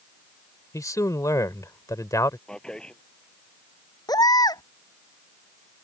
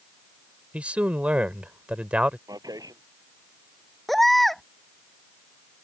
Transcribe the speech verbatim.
He soon learned that a doubt location.